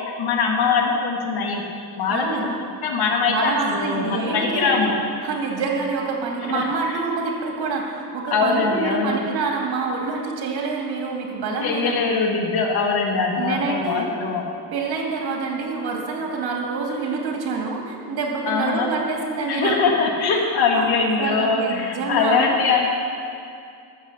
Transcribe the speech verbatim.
మన అమ్మ వాళ్ళు కొంచెం నయం. వాళ్ళకి అవును. మనమైతే అసలు మనమసలైతే మనం పనికిరాము. ఆ! నిజంగానే ఒక పని మా అమ్మ అంటూ ఉంటది ఇప్పటికి కూడా. "ఒక పనికి అవునండి. మీరు అవును. పనికిరారమ్మా, ఒళ్ళొంచి చేయలేరు మీరు, మీకు బలం లేదు." చెయ్యలేరు. నిజం. అవునండి. అది మాత్రం నేనైతే వాస్తవం. పెళ్ళైన తర్వాత అండి వరుసగా ఒక నాలుగు రోజులు ఇల్లు తుడిచాను. దెబ్బకి ఆహా! నడుము పట్టేసిందండి నాకు. అయ్యయ్యో! అస్సలు నిజంగా. అలాంటి